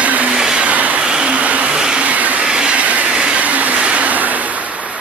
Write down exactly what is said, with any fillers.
(no speech)